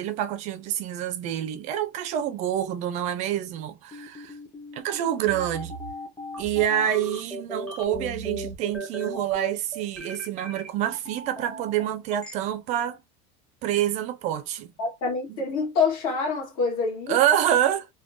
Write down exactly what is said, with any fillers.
Ele, o pacotinho de cinzas dele. Era um cachorro gordo, não é mesmo? É um cachorro grande. E aí não coube, a gente tem que enrolar esse, esse mármore com uma fita para poder manter a tampa presa no pote. Basicamente, vocês entocharam as coisas aí. Aham.